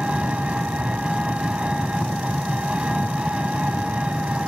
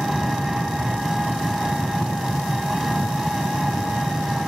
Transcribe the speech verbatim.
(no speech)